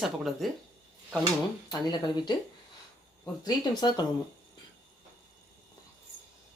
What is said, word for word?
சாப்பிடக்கூடாது, கழுவணும். தண்ணியில் கழுவிட்டு ஒரு த்ரீ டைம்ஸாக கழுவணும்.